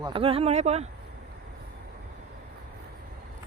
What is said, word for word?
아, 그럼 한번 해봐.